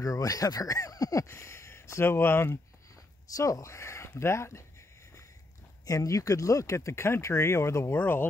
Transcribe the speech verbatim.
or whatever. So, um, so that, and you could look at the country or the world